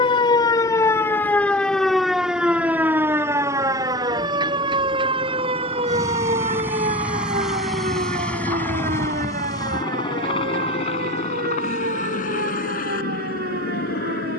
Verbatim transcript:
(no speech)